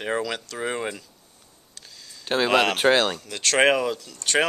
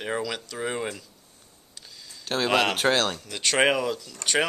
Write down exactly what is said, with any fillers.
the arrow went through. And tell me about um, the trailing. The trail, trail.